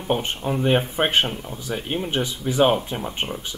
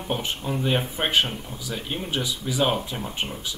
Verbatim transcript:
on the fraction of the images without pneumatologs.